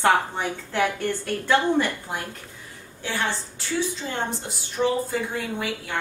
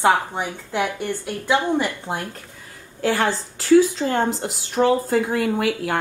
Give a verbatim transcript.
sock blank that is a double knit blank. It has two strands of Stroll figurine weight yarn.